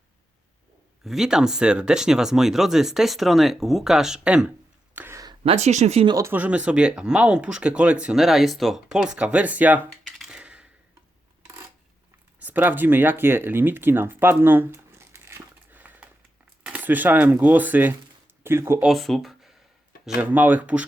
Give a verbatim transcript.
Witam serdecznie Was, moi drodzy, z tej strony Łukasz M. Na dzisiejszym filmie otworzymy sobie małą puszkę kolekcjonera. Jest to polska wersja. Sprawdzimy, jakie limitki nam wpadną. Słyszałem głosy kilku osób, że w małych puszkach